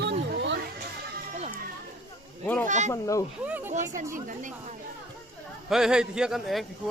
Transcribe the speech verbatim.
我เราก็มันเราเฮ้ยเฮ้ยเที่ยกันเอง